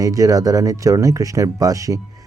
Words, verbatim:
এই যে রাধারানীর চরণে কৃষ্ণের বাঁশি